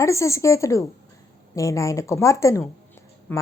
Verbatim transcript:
అన్నాడు శశికేతుడు. నేను ఆయన కుమార్తెను.